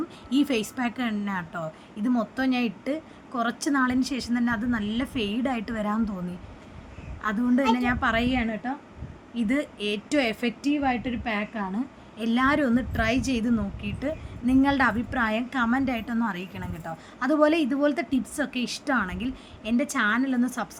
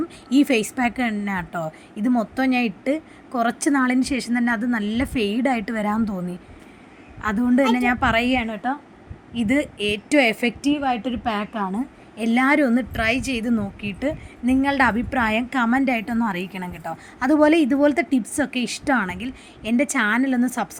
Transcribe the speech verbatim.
ഈ face pack തന്നെ കേട്ടോ. ഇത് മൊത്തം ഞാൻ ഇട്ട് കുറച്ച് നാളിന് ശേഷം തന്നെ അത് നല്ല ഫെയ്ഡായിട്ട് വരാൻ തോന്നി. അതുകൊണ്ട് തന്നെ ഞാൻ പറയുകയാണ് കേട്ടോ, ഇത് ഏറ്റവും എഫക്റ്റീവായിട്ടൊരു പാക്കാണ്. എല്ലാവരും ഒന്ന് ട്രൈ ചെയ്ത് നോക്കിയിട്ട് നിങ്ങളുടെ അഭിപ്രായം കമൻ്റായിട്ടൊന്ന് അറിയിക്കണം കേട്ടോ. അതുപോലെ ഇതുപോലത്തെ ടിപ്സൊക്കെ ഇഷ്ടമാണെങ്കിൽ എൻ്റെ ചാനലൊന്ന് സബ്സ്ക്രൈബ്